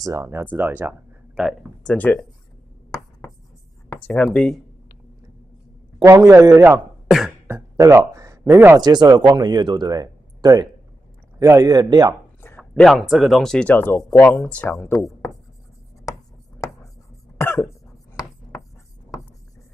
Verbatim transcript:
是啊，你要知道一下。来，正确。请看 B， 光越来越亮，代表每秒接收的光能越多，对不对？对，越来越亮。亮这个东西叫做光强度。